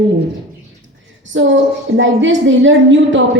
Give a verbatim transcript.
So like this they learn new topics.